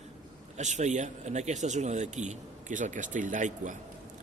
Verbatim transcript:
es feia en aquesta zona d'aquí, que és el Castell d'Aigua,